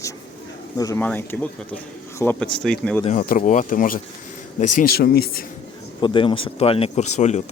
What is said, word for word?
Дуже маленькі букви, тут хлопець стоїть, не буде його турбувати, може десь в іншому місці. Подивимося актуальний курс валют.